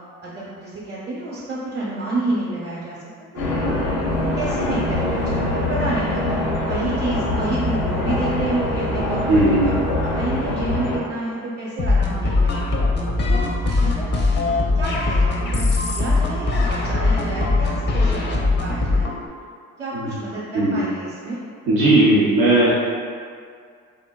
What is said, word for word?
मतलब जिसे कहते हैं ना उसका कुछ अनुमान ही नहीं लगाया जा सकता। कैसे नहीं करें बच्चा? पता नहीं लगता। वही चीज़, वही तुम खुद भी देख रहे हो कि अपने हुँ, हुँ, माँ-बाप को पता ही नहीं जेब में कितना है, तो कैसे आराम देंगे? तो मतलब क्या करें? मतलब दिया जाए या बचाया जाए? क्या सिचुएशन है कहा जाए? क्या आप कुछ मदद कर हुँ, हुँ। पाएँगे इसमें? जी, मैं